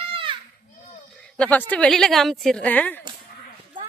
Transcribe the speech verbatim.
நான் ஃபர்ஸ்ட் வெளியில காமிச்சிடுறேன்.